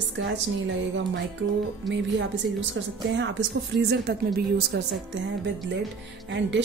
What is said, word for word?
Scratch नहीं लगेगा। Micro में भी आप इसे यूज़ कर सकते हैं, आप इसको फ्रीज़र तक में भी यूज़ कर सकते हैं विद लिड एंड डिश